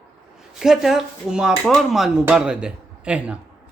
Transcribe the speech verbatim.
كتب وما طار مال مبرده هنا